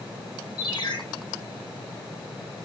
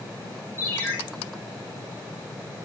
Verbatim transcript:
(no speech)